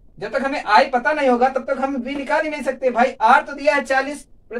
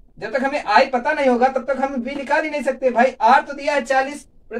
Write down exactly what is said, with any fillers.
जब तक हमें आई पता नहीं होगा तब तक हम बी निकाल ही नहीं सकते भाई। आर तो दिया है चालीस,